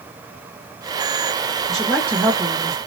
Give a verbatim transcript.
I should like to help him with